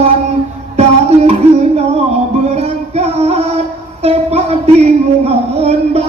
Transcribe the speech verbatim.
Tak kena berangkat tepat di mungan.